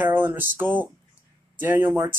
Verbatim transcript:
Carolyn Riscolt, Daniel Martinez.